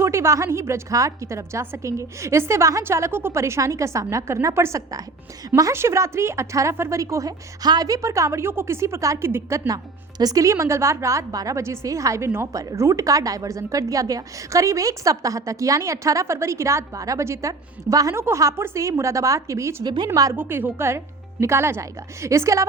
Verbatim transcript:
छोटे वाहन ही ब्रजघाट की तरफ जा सकेंगे। इससे वाहन चालकों को परेशानी का सामना करना पड़ सकता है। महाशिवरात्रि अठारह फरवरी को है। हाईवे पर कांवड़ियों को किसी प्रकार की दिक्कत ना हो, इसके लिए मंगलवार रात बारह बजे से हाईवे नौ पर रूट का डायवर्जन कर दिया गया। करीब एक सप्ताह तक यानी अठारह फरवरी की रात बारह बजे तक वाहनों को हापुड़ से मुरादाबाद के बीच विभिन्न मार्गों के होकर निकाला जाएगा। इसके अलावा